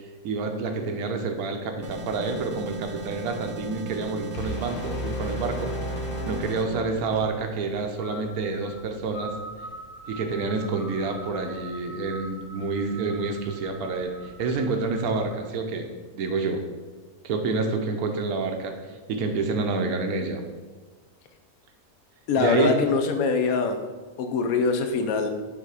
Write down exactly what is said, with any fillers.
iba la que tenía reservada el capitán para él, pero como el capitán era tan digno y quería morir con el barco, con el barco, no quería usar esa barca que era solamente de dos personas y que tenían escondida por allí, eh, muy, eh, muy exclusiva para él. Ellos encuentran esa barca, ¿sí o qué? Digo yo. ¿Qué opinas tú que encuentren la barca y que empiecen a navegar en ella? La De verdad que ahí, no se me había ocurrido ese final.